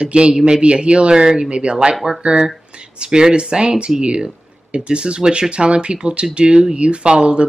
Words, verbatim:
Again, you may be a healer, you may be a light worker. Spirit is saying to you, if this is what you're telling people to do, you follow the